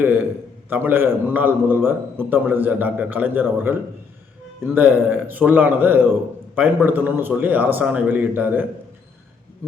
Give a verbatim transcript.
தமிழக முன்னாள் முதல்வர் முத்தமிழறிஞர் டாக்டர் கலைஞர் அவர்கள் இந்த சொல்லானதை பயன்படுத்தணும்னு சொல்லி அரசாணை வெளியிட்டார்.